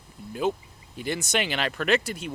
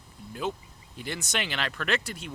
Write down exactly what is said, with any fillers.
Nope, he didn't sing, and I predicted he